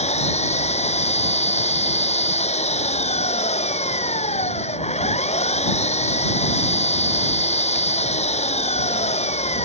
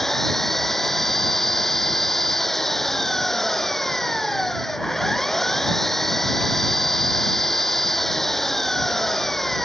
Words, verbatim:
(no speech)